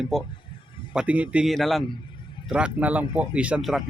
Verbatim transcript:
po, patingi-tingi na lang. Truck na lang po, isang truck